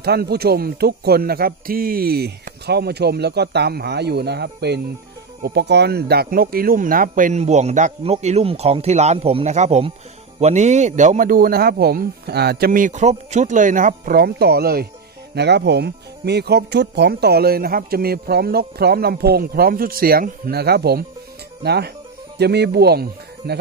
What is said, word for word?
ท่านผู้ชมทุกคนนะครับที่เข้ามาชมแล้วก็ตามหาอยู่นะครับเป็นอุปกรณ์ดักนกอีลุ่มนะเป็นบ่วงดักนกอีลุ่มของที่ร้านผมนะครับผมวันนี้เดี๋ยวมาดูนะครับผมอ่าจะมีครบชุดเลยนะครับพร้อมต่อเลยนะครับผมมีครบชุดพร้อมต่อเลยนะครับจะมีพร้อมนกพร้อมลำโพงพร้อมชุดเสียงนะครับผมนะจะมีบ่วง